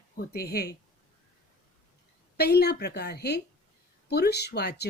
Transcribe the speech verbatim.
होते हैं। पहला प्रकार है पुरुषवाचक